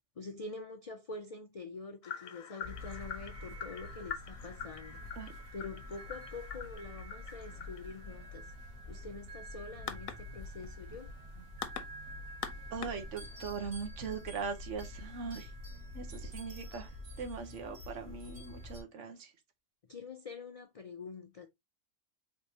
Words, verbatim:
Usted tiene mucha fuerza interior que quizás ahorita no ve por todo lo que le está pasando, Ay, pero poco a poco la vamos a descubrir juntas. Usted no está sola en este proceso, ¿yo? ay, doctora, muchas gracias. Ay, eso significa demasiado para mí. Muchas gracias. Quiero hacer una pregunta.